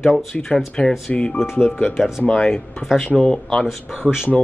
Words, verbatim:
Don't see transparency with Live Good. That is my professional, honest, personal